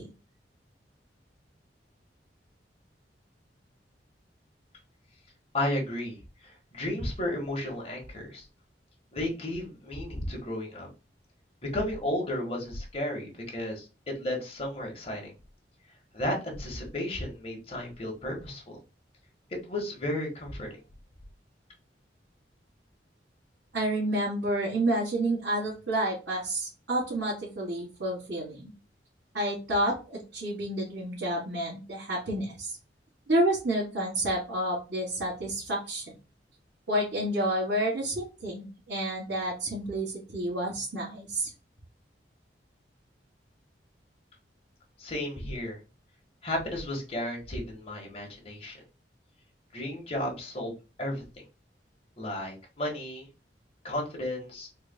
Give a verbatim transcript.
I agree. Dreams were emotional anchors. They gave meaning to growing up. Becoming older wasn't scary because it led somewhere exciting. That anticipation made time feel purposeful. It was very comforting. I remember imagining adult life as automatically fulfilling. I thought achieving the dream job meant the happiness. There was no concept of dissatisfaction. Work and joy were the same thing, and that simplicity was nice. Same here. Happiness was guaranteed in my imagination. Dream jobs solved everything, like money, confidence,